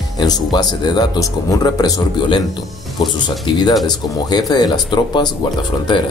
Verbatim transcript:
en su base de datos como un represor violento, por sus actividades como jefe de las tropas guardafronteras.